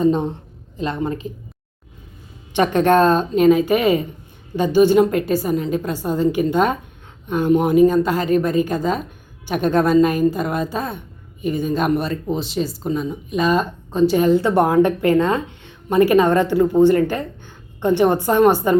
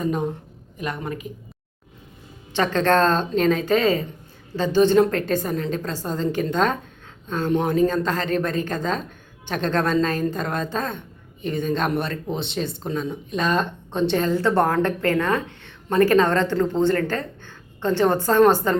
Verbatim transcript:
అన్నం ఇలాగ మనకి చక్కగా నేనైతే దద్దోజనం పెట్టేశానండి ప్రసాదం కింద. మార్నింగ్ అంతా హరీ బరీ కదా, చక్కగా వన్ అయిన తర్వాత ఈ విధంగా అమ్మవారికి పోస్ట్ చేసుకున్నాను. ఇలా కొంచెం హెల్త్ బాగుండకపోయినా మనకి నవరాత్రులు పూజలు అంటే కొంచెం ఉత్సాహం వస్తుంది.